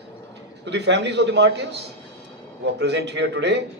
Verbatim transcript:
To the families of the martyrs who are present here today,